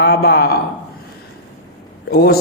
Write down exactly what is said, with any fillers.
Aba. O